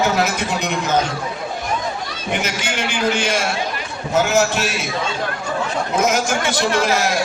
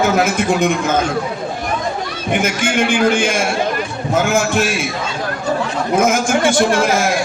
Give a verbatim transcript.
நடத்தி கொண்டிருக்கிறார்கள். இந்த கீழடியுடைய வரலாற்றை உலகத்திற்கு சொல்லுகிற